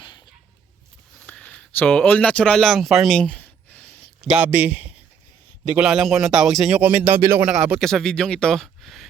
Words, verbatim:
So all natural lang farming. Gabi. Hindi ko lang alam kung anong tawag sa inyo. Comment down below kung nakaabot ka sa video ito.